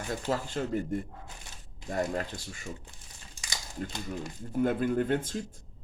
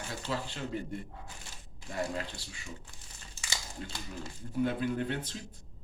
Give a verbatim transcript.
Afè twa fiche ou B D. La mè achè sou chok. Yo toujou. Yo vin le vingt-huit.